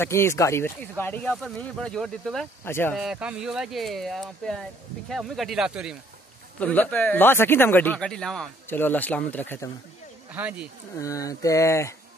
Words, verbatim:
इस गाड़ी पर इस गाड़ी के ऊपर मैं बड़ा जोर देते हुए अच्छा काम ये हुआ कि पीछे मम्मी गाड़ी लाते रही मैं तो ला सकी तुम गाड़ी गाड़ी लावा चलो अल्लाह सलामत रखे तुम हाँ जी ते